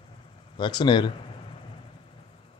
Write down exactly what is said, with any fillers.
Vaccinated.